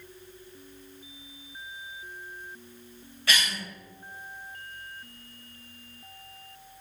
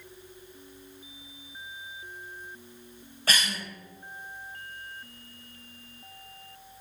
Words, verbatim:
(no speech)